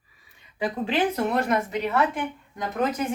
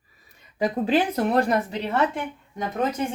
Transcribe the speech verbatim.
Таку бринзу можна зберігати на протязі